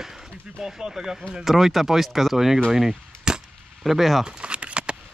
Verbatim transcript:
Trojitá poistka, to je niekto iný. Prebieha.